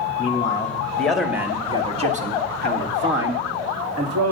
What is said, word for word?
Meanwhile, the other men gather Gypsum, having been fined, and throw